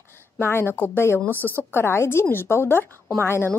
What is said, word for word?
معانا كوبايه ونص سكر عادي مش بودر، ومعانا